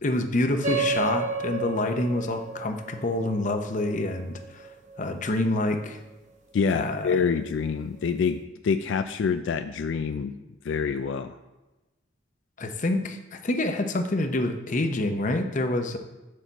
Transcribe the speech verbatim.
it was beautifully shot, and the lighting was all comfortable and lovely and uh, dreamlike. Yeah, very dream. They they they captured that dream very well. I think I think it had something to do with aging, right? There was